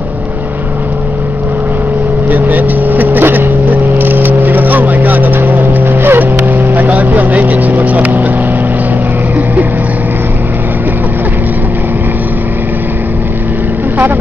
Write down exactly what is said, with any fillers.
Didn't fit. He goes, oh my god, that's wrong. I thought I feel naked. She looks up. How do